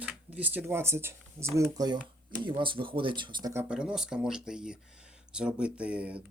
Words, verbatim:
двісті двадцять з вилкою. І у вас виходить ось така переноска, можете її зробити